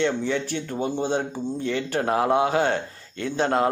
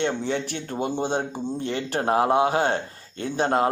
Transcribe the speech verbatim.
முயற்சி துவங்குவதற்கும் ஏற்ற நாளாக இந்த நாள்